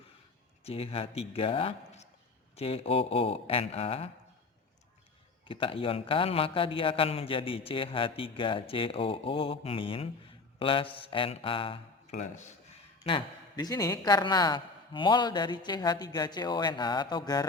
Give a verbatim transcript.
C H tiga C O O N A. Kita ionkan, maka dia akan menjadi C H tiga C O O min plus N A plus. Nah, di sini karena mol dari C H tiga C O N A atau garam